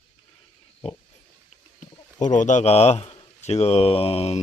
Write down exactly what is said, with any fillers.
보러 오다가 지금